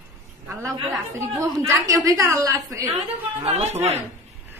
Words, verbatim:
আল্লাহ উপরে আছে, যার কেউ নেই তার আল্লাহ আছে।